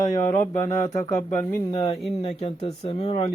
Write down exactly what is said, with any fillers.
Ya Rabbena tekabbel minna inneke entes semi'ul alim.